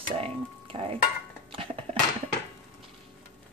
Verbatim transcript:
saying, okay?